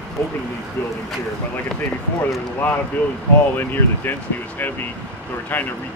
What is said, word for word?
open these buildings here. But like I said before, there was a lot of buildings all in here. The density was heavy, so we're trying to re